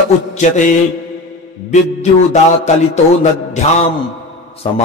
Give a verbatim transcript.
उच्यते विद्युदाकलितो नद्याम् समा